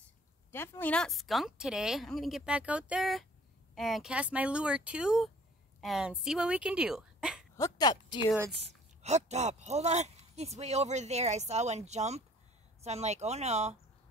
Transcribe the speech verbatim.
definitely not skunk today. I'm gonna get back out there and cast my lure too and see what we can do. Hooked up, dudes. Hooked up. Hold on. He's way over there. I saw one jump. So I'm like, oh no.